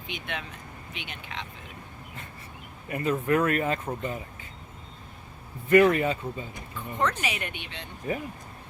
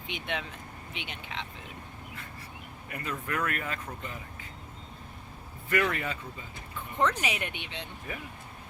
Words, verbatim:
feed them vegan cat food. And they're very acrobatic. Very acrobatic. You know, coordinated even. Yeah.